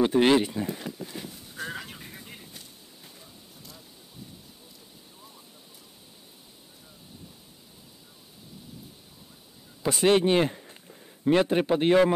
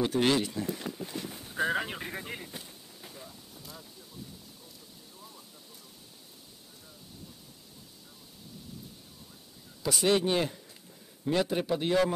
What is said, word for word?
в это верить, наверное. Они пригодились? Последние метры подъема.